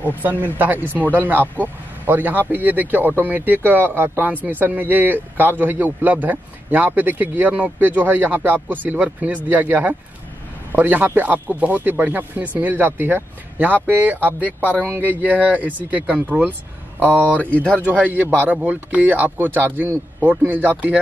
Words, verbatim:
Option मिलता है इस मॉडल में आपको। और यहाँ पे ये देखिए ऑटोमेटिक ट्रांसमिशन में ये कार जो है ये उपलब्ध है। यहाँ पे देखिए गियर नॉब पे जो है यहाँ पे आपको सिल्वर फिनिश दिया गया है और यहाँ पे आपको बहुत ही बढ़िया फिनिश मिल जाती है। यहाँ पे आप देख पा रहे होंगे ये है एसी के कंट्रोल्स और इधर जो है ये बारह वोल्ट की आपको चार्जिंग पोर्ट मिल जाती है।